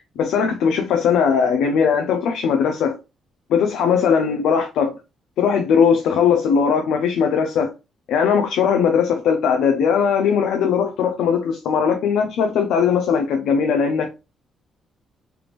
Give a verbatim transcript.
بس انا كنت بشوفها سنه جميله. يعني انت ما بتروحش مدرسه، بتصحى مثلا براحتك، تروح الدروس تخلص اللي وراك، ما فيش مدرسه. يعني انا ما كنتش بروح المدرسه في ثالثه اعدادي، انا اليوم الوحيد اللي رحت رحت مضيت الاستماره. لكن انا شايف ثالثه اعدادي مثلا كانت جميله، لانك